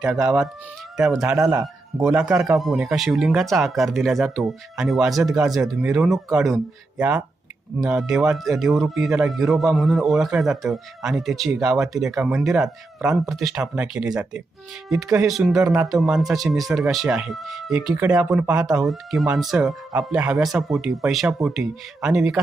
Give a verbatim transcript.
त्या गावात त्या झाडाला गोलाकार कापून एका शिवलिंगाचा आकार दिला जातो आणि वाजत गाजत मिरवणूक काढून या देवा देवरूपी त्याला गिरोबा म्हणून ओळखलं जातं आणि त्याची गावातील एका मंदिरात प्राणप्रतिष्ठापना केली जाते. इतकं हे सुंदर नातं माणसाचे निसर्गाशी आहे. एकीकडे आपण पाहत आहोत की माणसं आपल्या हव्यासापोटी, पैशापोटी आणि विकास